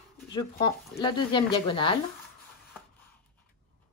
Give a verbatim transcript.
Je prends la deuxième diagonale.